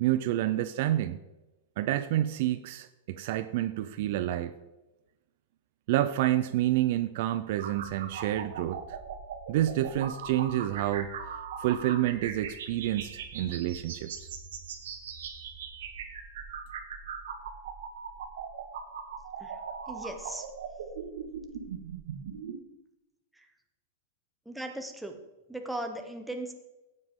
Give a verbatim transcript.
mutual understanding. Attachment seeks excitement to feel alive. Love finds meaning in calm presence and shared growth. This difference changes how fulfillment is experienced in relationships. Yes, that is true. Because the intense